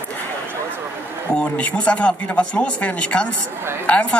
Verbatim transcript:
Und ich muss einfach wieder was loswerden. Ich kann es einfach